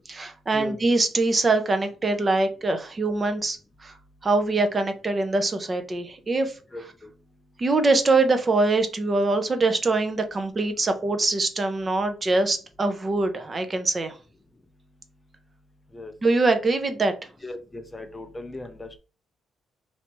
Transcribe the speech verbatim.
And these trees are connected like uh, humans, how we are connected in the society. If you destroy the forest, you are also destroying the complete support system, not just a wood, I can say. Yes, Do you agree with that? yes, yes. I totally understand.